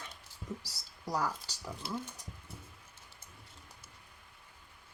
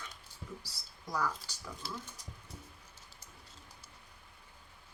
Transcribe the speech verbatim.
oops, locked them.